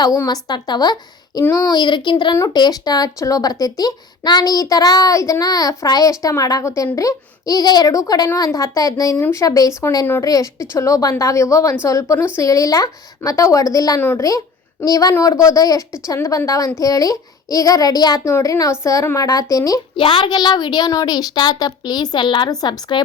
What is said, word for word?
ಅವು ಮಸ್ತ್ ಆಗ್ತಾವೆ. ಇನ್ನೂ ಇದಕ್ಕಿಂತನೂ ಟೇಸ್ಟ್ ಚಲೋ ಬರ್ತೈತಿ. ನಾನು ಈ ಥರ ಇದನ್ನು ಫ್ರೈ ಅಷ್ಟೇ ಮಾಡಾಕೋತೇನೆ ರೀ. ಈಗ ಎರಡೂ ಕಡೆನೂ ಒಂದು ಹತ್ತು ಹದಿನೈದು ನಿಮಿಷ ಬೇಯಿಸ್ಕೊಂಡೇನು ನೋಡಿರಿ. ಎಷ್ಟು ಚಲೋ ಬಂದಾವ ಇವು, ಒಂದು ಸ್ವಲ್ಪನೂ ಸೀಳಿಲ್ಲ ಮತ್ತು ಒಡೆದಿಲ್ಲ ನೋಡಿರಿ. ನೀವೇ ನೋಡ್ಬೋದು ಎಷ್ಟು ಚಂದ ಬಂದಾವ ಅಂಥೇಳಿ. ಈಗ ರೆಡಿ ಆಯ್ತು ನೋಡಿರಿ, ನಾವು ಸರ್ವ್ ಮಾಡತ್ತೀನಿ. ಯಾರಿಗೆಲ್ಲ ವಿಡಿಯೋ ನೋಡಿ ಇಷ್ಟ ಆಯ್ತು ಪ್ಲೀಸ್ ಎಲ್ಲರೂ ಸಬ್ಸ್ಕ್ರೈಬ್